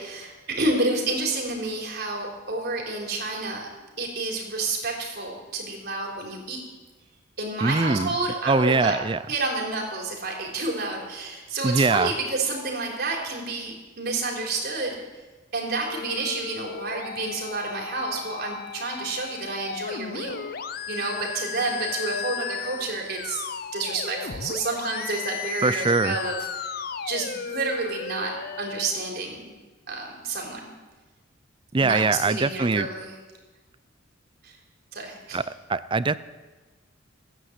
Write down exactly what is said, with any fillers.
But it was interesting to me how over in China, it is respectful to be loud when you eat. In my Mm. household, I Oh, would have got yeah, yeah. hit on the knuckles if I ate too loud. So it's Yeah. funny because something like that can be misunderstood, and that can be an issue. You know, why are you being so loud in my house? Well, I'm trying to show you that I enjoy your meal, you know, but to them, but to a whole other culture, it's disrespectful. So sometimes there's that For barrier as sure. well of just literally not understanding um, someone, Yeah, not yeah, I listening, you know, definitely verbally. Sorry. uh, I I def